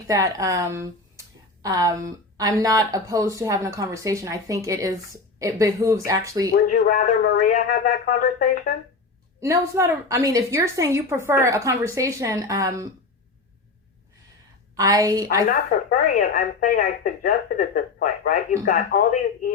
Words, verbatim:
that um, um, I'm not opposed to having a conversation. I think it is, it behooves actually. Would you rather Maria have that conversation? No, it's not a, I mean, if you're saying you prefer a conversation, um, I, I'm I, not preferring it. I'm saying I suggested at this point, right? You've mm-hmm. got all these